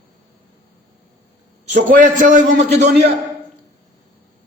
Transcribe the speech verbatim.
Що коїться в Македонії?